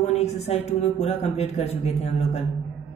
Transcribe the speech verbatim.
Exercise two में पूरा complete कर चुके थे हम लोग कल।